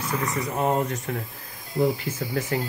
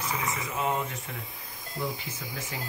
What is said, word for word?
So this is all just in a little piece of missing